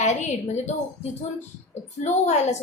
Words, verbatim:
carried म्हणजे तो तिथून फ्लो व्हायला